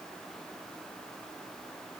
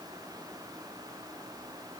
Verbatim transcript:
(no speech)